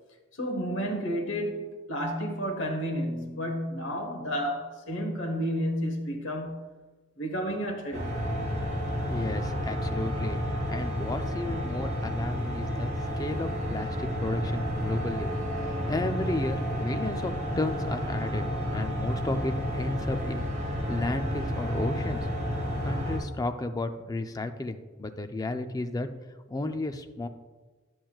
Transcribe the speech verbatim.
So movement created plastic for convenience, but now the same convenience is become becoming a threat. Yes, absolutely. And what's even more alarming is the scale of plastic production globally. Every year, millions of tons are added, and most of it ends up in landfills or oceans. Countries talk about recycling, but the reality is that only a small